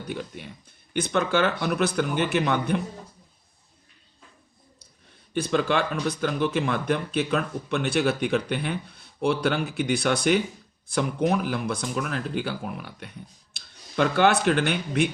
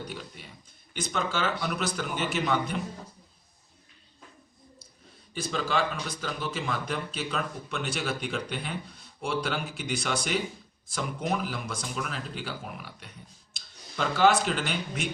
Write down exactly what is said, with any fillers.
गति करती हैं। इस प्रकार अनुप्रस्थ तरंगों के माध्यम इस प्रकार अनुप्रस्थ तरंगों के माध्यम के कण ऊपर नीचे गति करते हैं और तरंग की दिशा से समकोण लंब समकोण नब्बे डिग्री का कोण बनाते हैं। प्रकाश किरणें भी